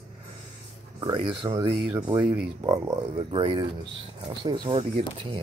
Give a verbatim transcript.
Graded some of these, I believe. He's bought a lot of the graded. I'll say it's hard to get a ten.